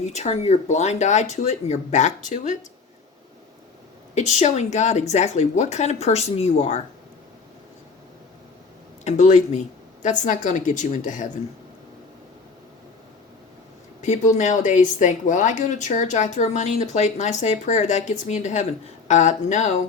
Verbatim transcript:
you turn your blind eye to it and your back to it, it's showing God exactly what kind of person you are. And believe me, that's not going to get you into heaven. People nowadays think, well, I go to church, I throw money in the plate, and I say a prayer. That gets me into heaven. Uh, no.